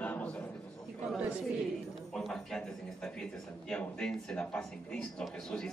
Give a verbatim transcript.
Y con tu espíritu. Hoy más que antes en esta fiesta de Santiago, dense la paz en Cristo Jesús. Y